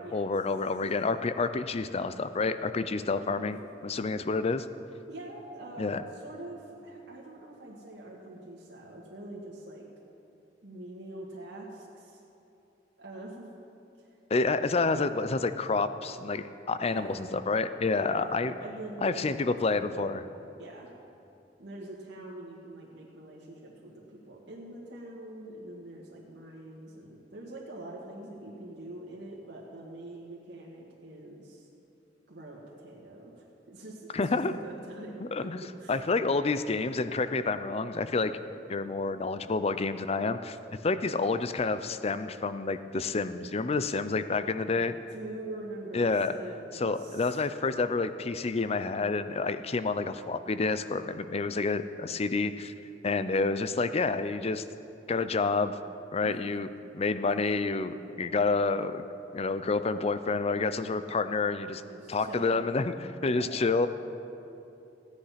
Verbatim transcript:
over and over and over again. R P, R P G style stuff, right? R P G style farming. I'm assuming that's what it is. Yeah. Uh, yeah. Sort of. I don't know if I'd say R P G style. It's really just like menial tasks. Uh, it, it has like, it has like crops and like animals and stuff, right? Yeah. I then, I've seen people play it before. Yeah. There's a town and you can like make relationships with the people in the town, and then there's like mines, and there's like a lot of things that you can do in it, but the main mechanic is grow a potato. It's just, it's just a good time. I feel like all these games, and correct me if I'm wrong, I feel like you're more knowledgeable about games than I am. I feel like these all just kind of stemmed from like The Sims. Do you remember The Sims like back in the day? Do you remember Yeah. this? So that was my first ever like P C game I had, and it came on like a floppy disk or maybe, maybe it was like a, a C D, and it was just like yeah, you just got a job, right? You made money, you you got a you know girlfriend, boyfriend, or you got some sort of partner, you just talk to them, and then they just chill.